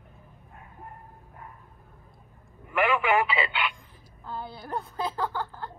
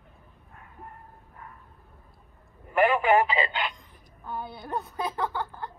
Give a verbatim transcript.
Low voltage. Ay, no puedo.